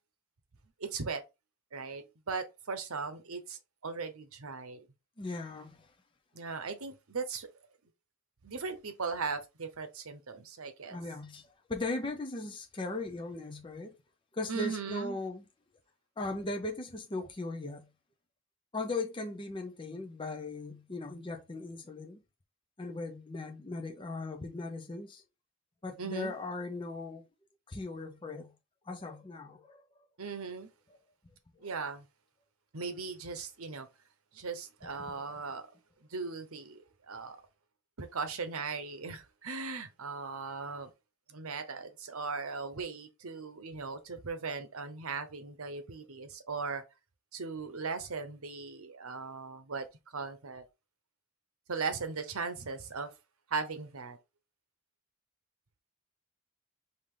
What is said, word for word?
It's wet, right? But for some, it's already dry. Yeah. Yeah, I think that's different people have different symptoms, I Oh, guess. yeah. But diabetes is a scary illness, right? Because there's Mm-hmm. no um, diabetes has no cure yet. Although it can be maintained by you know injecting insulin and with med, medic uh, with medicines, but there Mm-hmm. are no cure for it as of now. Mm-hmm. Yeah. Maybe just, you know, just uh do the uh precautionary uh methods or a way to, you know, to prevent on having diabetes or to lessen the uh what you call that, to lessen the chances of having that.